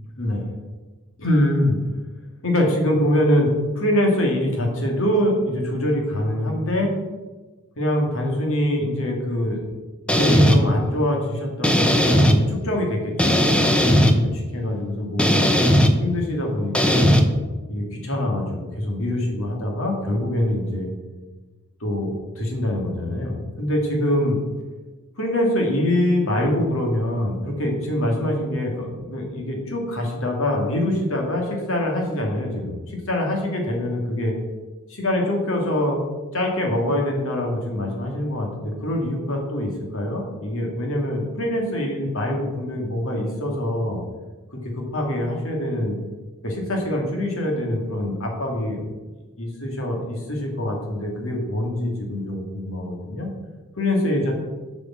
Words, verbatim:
네. 음. 그러니까 지금 보면은 프리랜서 일 자체도 이제 조절이 가능한데 그냥 단순히 인제 그 기분이 좀 안 좋아지셨다고 이제 축적이 됐겠죠. 의식해 가지고서 뭐 힘드시다 보니까 이게 귀찮아 가지고 계속 미루시고 하다가 결국에는 인제 또 드신다는 거잖아요. 근데 지금 프리랜서 일 말고 그러면 그렇게 지금 말씀하신 게 그 그 이게 쭉 가시다가 미루시다가 식사를 하시잖아요 지금. 식사를 하시게 되면은 그게 시간에 쫓겨서 짧게 먹어야 된다라고 지금 말씀하시는 것 같은데 그럴 이유가 또 있을까요? 이게 왜냐면 프리랜서 일 말고 분명히 뭐가 있어서 그렇게 급하게 하셔야 되는 그러니까 식사 시간을 줄이셔야 되는 그런 압박이 있으셔 있으실 것 같은데 그게 뭔지 지금 좀 궁금하거든요. 프리랜서 일 자